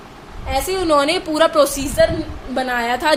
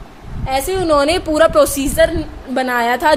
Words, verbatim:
ऐसे उन्होंने पूरा प्रोसीजर बनाया था